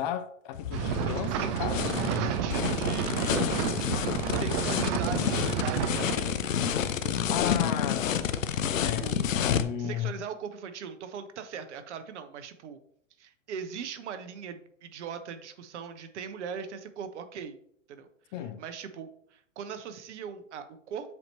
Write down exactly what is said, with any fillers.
Dar atitude de ah, sexualizar o corpo infantil, não tô falando que tá certo, é claro que não, mas tipo, existe uma linha idiota de discussão de tem mulheres, tem esse corpo, ok, entendeu? Sim. Mas tipo, quando associam ah, o corpo